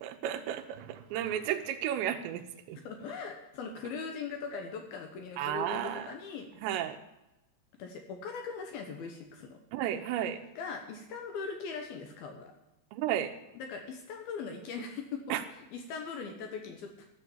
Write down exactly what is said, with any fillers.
なめちゃくちゃ興味あるんですけど。そのクルージングとかにどっかの国のクルージングとかに、はい、私岡田君が好きなんですよ ブイシックス の。はいはい。がイスタンブール系らしいんです顔が。はい。だからイスタンブールのイケメンをイスタンブールに行った時にちょっと